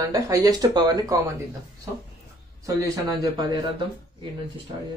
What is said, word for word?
అంటే highest power ని common తీద్దాం. సో సొల్యూషన్ అని చెప్పి అదే అర్థం. ఈ నుంచి స్టార్ట్ చేద్దాం.